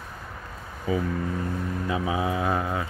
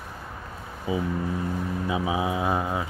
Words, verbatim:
Om Namah